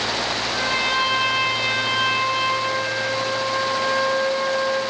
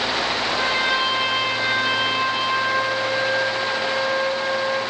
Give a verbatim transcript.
(no speech)